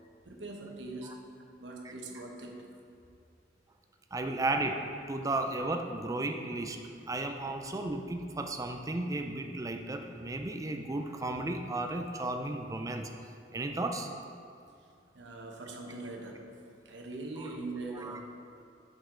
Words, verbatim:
Prepare for tears, but it's worth it. I will add it to the ever growing list. I am also looking for something a bit lighter, maybe a good comedy or a charming romance. Any thoughts? Uh, for something later, I really enjoyed